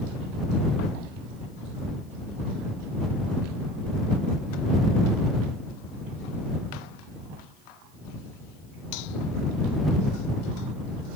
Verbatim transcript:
(no speech)